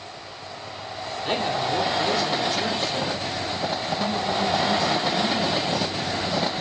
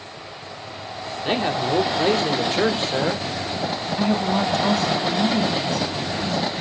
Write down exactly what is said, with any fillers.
They have no place in the church, sir. I have walked past it for many years.